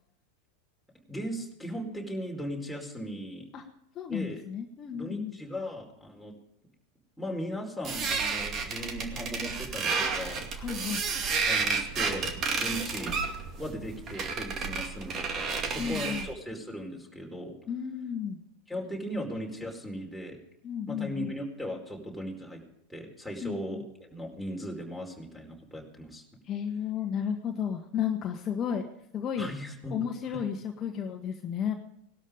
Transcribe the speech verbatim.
原す基本的に土日休みあ、そうなんですで、ね。うん土うん。日が、あの、まあ皆さん、あの、自分の看護持ってたりとか、はいはい。あの、して、土日は出てきて、平日に休むとか、そこは調整するんですけど、うん。基本的には土日休みで、うんうまあタイミングにんよってはちょっと土日入って、最うん。うん。小限の人数で回すみたいなことをやってますね。へえ、なるほど。なんかすごい、すごいはい、そんな、面白いはい。職業ですね。